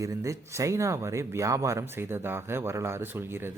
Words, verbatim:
இருந்து சைனா வரை வியாபாரம் செய்ததாக வரலாறு சொல்கிறது.